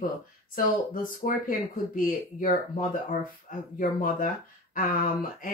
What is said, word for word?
people. So the Scorpion could be your mother or uh, your mother. Um,